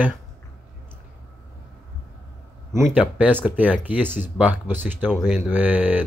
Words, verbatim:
Muita pesca tem aqui. Esses barcos que vocês estão vendo é